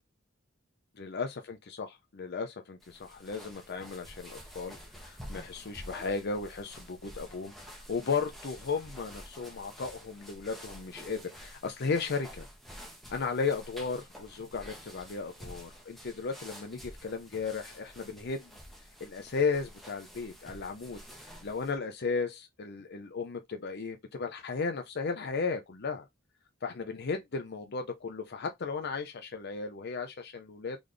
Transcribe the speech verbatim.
للأسف أنتِ صح، للأسف أنتِ صح، لازم أتعامل عشان الأطفال ما يحسّوش بحاجة ويحسّوا بوجود أبوهم، وبرضه هم نَفْسهم عطائهم لولادهم مش قادر، أصل هي شركة، أنا عليّا أدوار والزوجة عليها بتبقى عليها أدوار، أنتِ دلوقتي لمّا نيجي في كلام جارح إحنا بنهِد الأساس بتاع البيت، العمود، لو أنا الأساس ال الأم بتبقى إيه، بتبقى الحياة نَفْسها، هي الحياة كُلّها، فإحنا بنهِد الموضوع ده كُلّه، فحتى لو أنا عايش عشان العيال وهي عايشة عشان الولاد